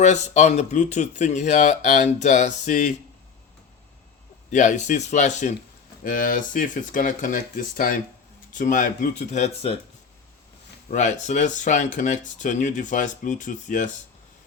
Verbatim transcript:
press on the Bluetooth thing here and uh, see. Yeah, you see it's flashing. Uh, see if it's gonna connect this time to my Bluetooth headset. Right, so let's try and connect to a new device, Bluetooth, yes.